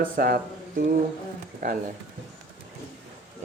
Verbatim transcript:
Satu kan ya.